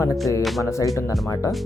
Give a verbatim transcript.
మనకి మన సైట్ ఉందన్నమాట.